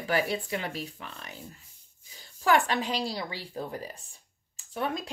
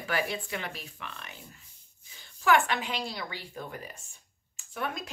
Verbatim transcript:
but it's going to be fine. Plus, I'm hanging a wreath over this. So let me